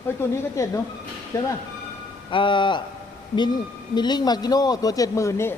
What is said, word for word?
เฮ้ยตัวนี้ก็เจ็ดเนาะใช่ไหมอ่ามินมินลิงมากิโน่ตัวเจ็ดหมื่นนี่